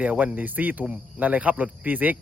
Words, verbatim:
เดี๋ยววันนี้สี่ทุ่มนั่นเลยครับรถพีซิก